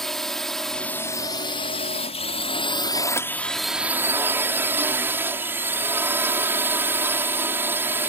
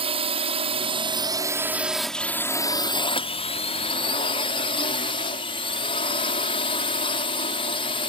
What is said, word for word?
(no speech)